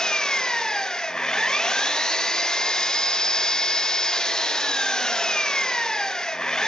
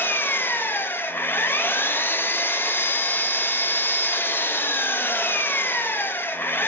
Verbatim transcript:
(no speech)